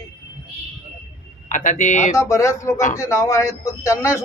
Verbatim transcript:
आता ते आता बऱ्याच लोकांची नाव आहेत पण त्यांना